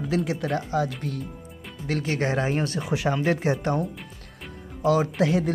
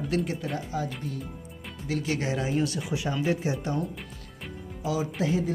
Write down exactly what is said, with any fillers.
दिन की तरह आज भी दिल की गहराइयों से खुशामदीद कहता हूँ और तहे दिल